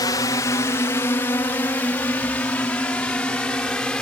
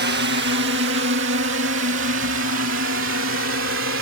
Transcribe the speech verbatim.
(no speech)